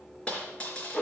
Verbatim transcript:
(no speech)